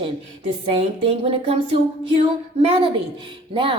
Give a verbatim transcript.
The same thing when it comes to humanity. Now,